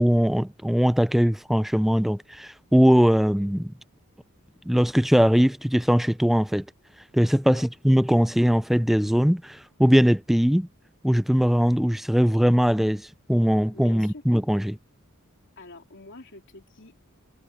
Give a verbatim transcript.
où on, où on t'accueille franchement, donc, où euh, lorsque tu arrives, tu te sens chez toi, en fait. Je ne sais pas si tu peux me conseiller, en fait, des zones ou bien des pays où je peux me rendre, où je serais vraiment à l'aise pour mon, pour mon, pour mes congés. Alors, moi, je te dis